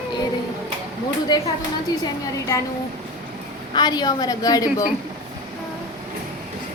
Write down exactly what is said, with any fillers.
એ રે મોઢું દેખાતું નથી સેન્યોરિટાનું. આ રહ્યો અમારા ગડબો.